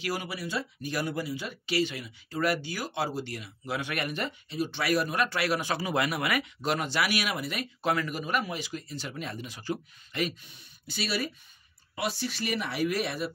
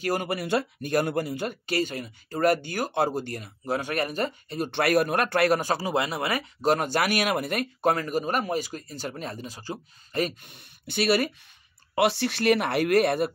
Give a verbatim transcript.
के गर्नु पनि हुन्छ निकाल्नु पनि हुन्छ केही छैन एउटा दियो अर्को दिएन गर्न सकिहालिन्छ यो ट्राई गर्नु होला ट्राई गर्न सक्नु भएन भने गर्न जानिएन भने चाहिँ कमेन्ट गर्नु होला म यसको एन्सर पनि हाल्दिन सक्छु है यसैगरी अ six lane highway as a